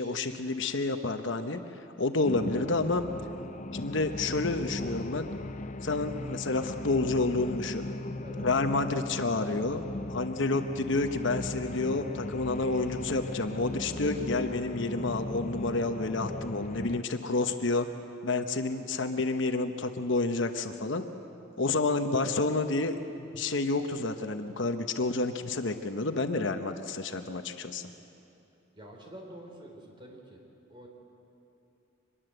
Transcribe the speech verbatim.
o şekilde bir şey yapardı hani. O da olabilirdi ama şimdi şöyle düşünüyorum ben. Sen mesela futbolcu olduğunu düşün. Real Madrid çağırıyor. Ancelotti diyor ki ben seni diyor takımın ana oyuncusu yapacağım. Modric diyor ki gel benim yerimi al, on numarayı al, veliahtım ol. Ne bileyim işte Kroos diyor ben senin sen benim yerime bu takımda oynayacaksın falan. O zaman Barcelona diye bir şey yoktu zaten, hani bu kadar güçlü olacağını kimse beklemiyordu. Ben de Real Madrid seçerdim açıkçası. Ya açıdan doğru söylüyorsun tabii ki. O